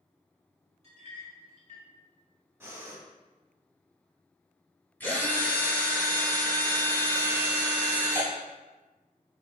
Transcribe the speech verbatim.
(no speech)